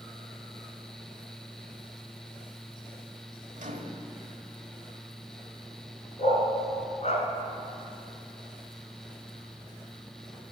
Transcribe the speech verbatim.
(no speech)